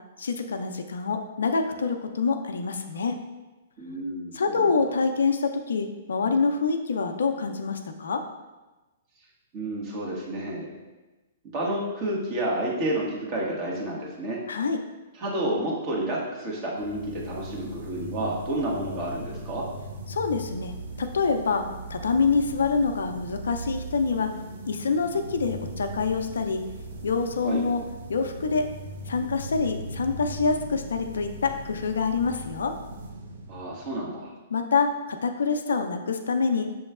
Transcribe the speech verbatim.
静かな時間を長く取ることもありますね。茶道を体験したとき、周りの雰囲気はどう感じましたか？場の空気や相手への気遣いが大事なんですね。茶道をもっとリラックスした雰囲気で楽しむ工夫にはどんなものがあるんですか？そうですね。例えば、畳に座るのが難しい人には、椅子の席でお茶会をしたり、洋装はい。の洋服で参加したり、参加しやすくしたりといった工夫がありますよ。ああ、そうなんだ。また、堅苦しさをなくすために